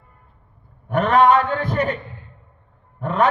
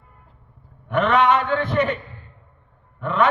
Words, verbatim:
Rajarshi